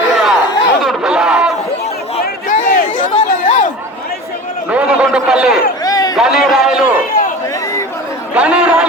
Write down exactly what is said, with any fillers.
నూదుగుండుపల్లి గణిరాయలు గణిరాయలు